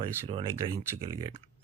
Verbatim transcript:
వయసులోనే గ్రహించగలిగాడు.